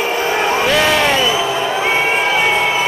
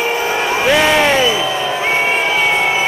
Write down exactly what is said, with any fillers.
Yay!